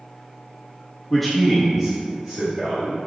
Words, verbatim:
"Which means," said Baloo.